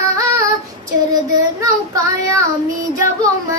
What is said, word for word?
চরদ নৌকায় আমি যাব।